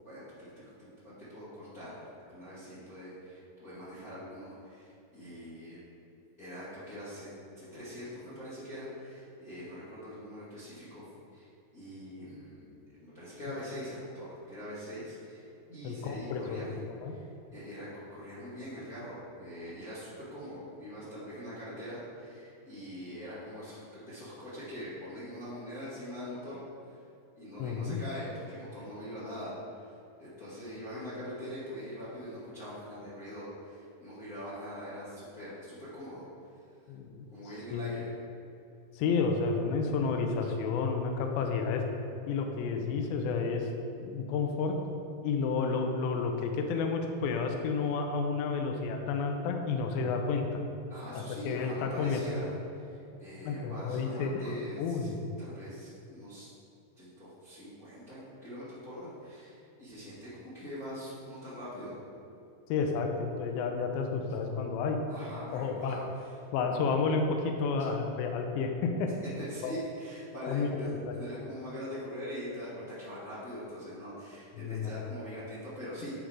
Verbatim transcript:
bueno, te, te, te puedo contar, una vez sí pude, pude manejar alguno y era, creo que era C trescientos, me parece que era, eh, no recuerdo el número específico, y me parece que era V seis el motor, era V seis, y se corría, eh, era, corría muy bien el carro, eh, era súper cómodo, ibas tal vez en la carretera y era como esos, esos coches que ponen una moneda encima del motor y no, no se cae, porque el motor no vibra nada. Entonces ibas en la carretera y podías ir rápido y no escuchabas nada de ruido, no vibraba nada, era súper, súper cómodo, como ir en el aire. Sí, o sea, una insonorización, una capacidad, es- y lo que decís, o sea, es un confort. Y lo, lo, lo, lo que hay que tener mucho cuidado es que uno va a una velocidad tan alta y no se da cuenta Ah, eso hasta que sí, ve el a- tacómetro. apareciera, eh, Uno vas dice, uy, normalmente tal vez unos ciento cincuenta kilómetros por hora y se siente como que vas no tan rápido. sí, exacto. Entonces ya, ya te asustas cuando hay. Ajá, pero Ojo, va, igual. va, subámosle un poquito al, pe- al pie. Va, Sí, va vale, muy te, bien, te da exacto. como más ganas de correr y te das cuenta que va rápido, entonces no, tienes que estar como bien atento, pero sí,